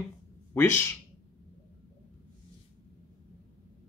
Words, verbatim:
wish